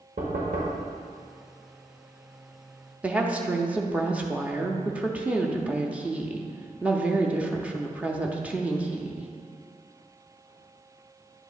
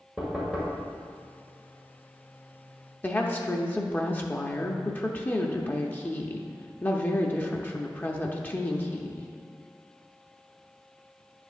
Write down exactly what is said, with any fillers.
They had strings of brass wire, which were tuned by a key, not very different from the present tuning key.